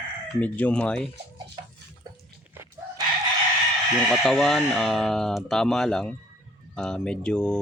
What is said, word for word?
medium high. Yung katawan uh, tama lang, uh, medyo